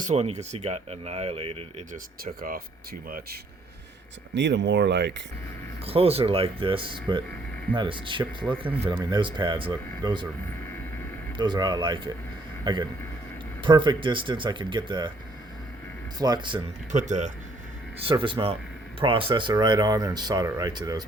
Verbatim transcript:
This one you can see got annihilated. It just took off too much. So I need a more like closer like this, but not as chipped looking. But I mean, those pads look, those are, those are how I like it. I can perfect distance. I can get the flux and put the surface mount processor right on there and solder it right to those